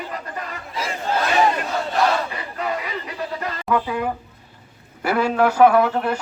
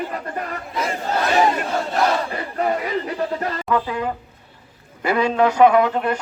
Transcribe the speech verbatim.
বিভিন্ন সহযোগী